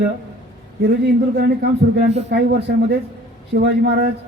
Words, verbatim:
हिरोजी इंदुरकरांनी काम सुरू केल्यानंतर काही वर्षांमध्येच शिवाजी महाराज